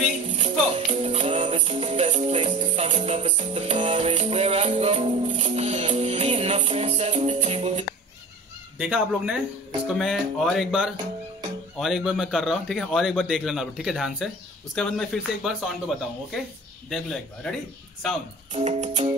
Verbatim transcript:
three, four. The club is the best place to find lovers. The bar is where I go. Me and my friends at the table. देखा आप लोग ने, इसको मैं और एक बार और एक बार मैं कर रहा हूँ, ठीक है। और एक बार देख लेना, ठीक है, ध्यान से। उसके बाद मैं फिर से एक बार साउंड पे बताऊँ, ओके। देख लो एक बार, रेडी, साउंड।